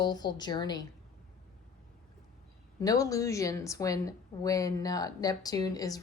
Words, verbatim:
soulful journey. No illusions when when uh, Neptune is